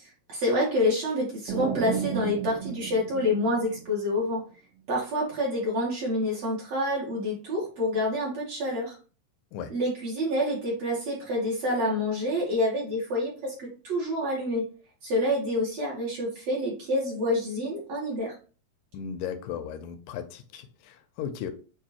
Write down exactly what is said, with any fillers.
C'est vrai que les chambres étaient souvent placées dans les parties du château les moins exposées au vent, parfois près des grandes cheminées centrales ou des tours pour garder un peu de chaleur. Ouais. Les cuisines, elles, étaient placées près des salles à manger et avaient des foyers presque toujours allumés. Cela aidait aussi à réchauffer les pièces voisines en hiver. D'accord, ouais, donc pratique. OK.